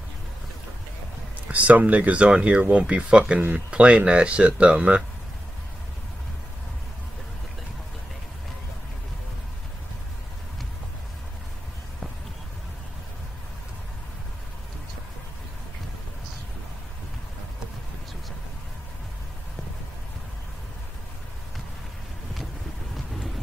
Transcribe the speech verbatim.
Some niggas on here won't be fucking playing that shit though, man.